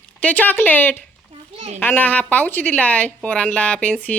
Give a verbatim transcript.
ते चॉकलेट आणि हा पाऊच दिलाय पोरांना पेन्सिल